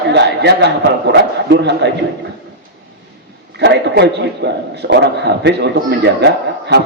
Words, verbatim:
nggak aja nggak hafal Quran, durhaka juga. Karena itu kewajiban seorang hafiz untuk menjaga hafal